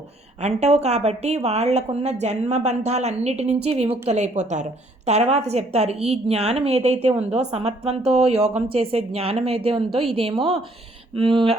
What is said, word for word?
అంటావు కాబట్టి వాళ్లకున్న జన్మబంధాలన్నిటి నుంచి విముక్తులైపోతారు. తర్వాత చెప్తారు, ఈ జ్ఞానం ఏదైతే ఉందో సమత్వంతో యోగం చేసే జ్ఞానం ఏదైతే ఉందో ఇదేమో